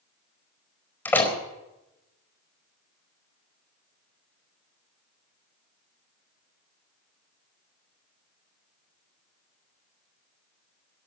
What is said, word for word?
(no speech)